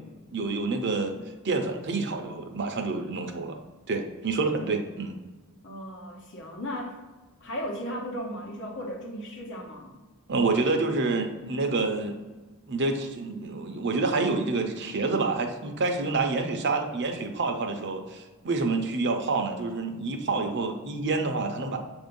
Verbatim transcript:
有有那个淀粉，它一炒就马上就浓稠了。对，你说的很对，嗯。哦，行，那还有其他步骤吗？必须要或者注意事项吗？嗯，我觉得就是那个你这，我觉得还有这个茄子吧，还一开始就拿盐水沙盐水泡一泡的时候，为什么去要泡呢？就是你一泡以后一腌的话，它能把